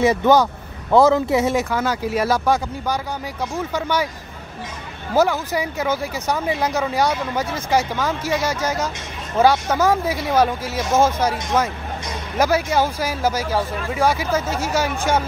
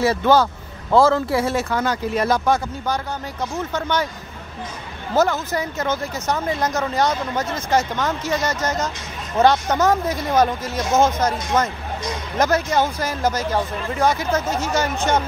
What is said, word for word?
दुआ और उनके अहले खाना के लिए अल्लाह पाक अपनी बारगाह में कबूल फरमाए। मौला हुसैन के रोज़े के सामने लंगर और नियाज़ और मजलिस का एहतमाम किया जाएगा और आप तमाम देखने वालों के लिए बहुत सारी दुआएं। लबैक या हुसैन, लबैक या हुसैन। वीडियो आखिर तक देखिएगा इंशाअल्लाह।